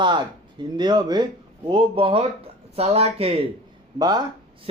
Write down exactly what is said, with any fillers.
হিন্দি হবে ও বহুত চালাক হে বা